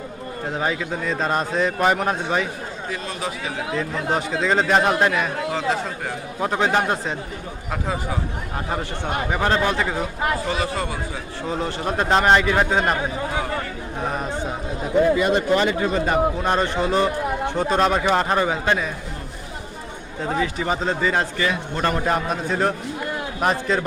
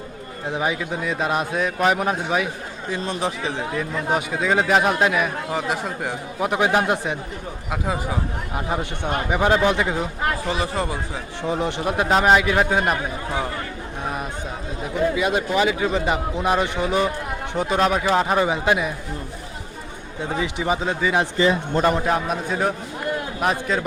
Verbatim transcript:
ভাই কিন্তু নিয়ে তারা আছে। কয় মন আছেন ভাই? তিন মন দশ কেজি। তিন মন দশ কেজি গেলে দেশাল তাই না? দেশাল। কত করে দাম চাচ্ছেন? আঠারোশো। আঠারোশো চাওয়া। ব্যাপারে বলতে কিছু? ষোলোশো বলছে। ষোলোশো তাহলে দামে আইগির পাইতেছেন না আপনি? আচ্ছা দেখুন পেঁয়াজের কোয়ালিটির উপর দাম পনেরো ষোলো সতেরো আবার কেউ আঠারো বেচে তাই না? বৃষ্টি বাদলের দিন আজকে মোটামুটি আমদানি ছিল আজকের